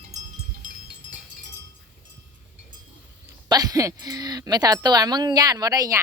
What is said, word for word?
ไปไม่เท่าตัวมึงย่านว่าได้หยา